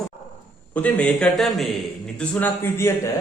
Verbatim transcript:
පුතේ මේකට මේ නිදසුනක් විදියට